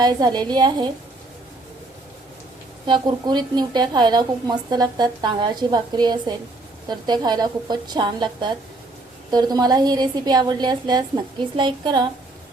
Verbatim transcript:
Fry झालेली आहे। ह्या कुरकुरीत निवट्या खायला खूप मस्त लागतात। तांदळाची भाकरी असेल तर ते खायला खूपच छान लागतात। तर तुम्हाला ही रेसिपी आवडली असल्यास नक्कीच लाईक करा।